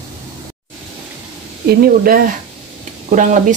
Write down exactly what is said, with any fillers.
Ini udah kurang lebih